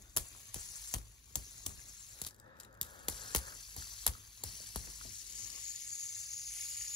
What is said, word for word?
(no speech)